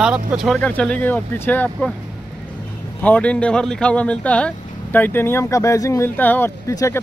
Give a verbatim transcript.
भारत को छोड़कर चली गई और पीछे आपको फोर्ड एंडेवर लिखा हुआ मिलता है, टाइटेनियम का बैजिंग मिलता है और पीछे के